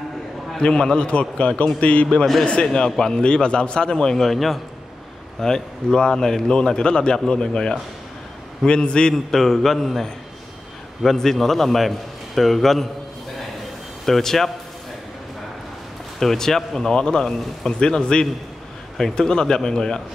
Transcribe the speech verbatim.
Nhưng mà nó là thuộc công ty bên máy bên xịn quản lý và giám sát cho mọi người nhá. Đấy, loa này, lô này thì rất là đẹp luôn mọi người ạ. Nguyên zin từ gân này. Gân zin nó rất là mềm. Từ gân, từ chép, từ chép của nó rất là, còn zin là zin. Hình thức rất là đẹp mọi người ạ.